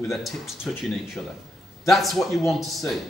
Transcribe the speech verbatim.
with their tips touching each other. That's what you want to see.